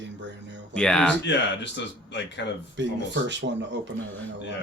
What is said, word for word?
being brand new. Like, yeah. Yeah, just as, like, kind of being almost... the first one to open it, I know. Yeah.